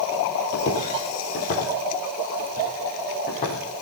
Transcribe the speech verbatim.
(no speech)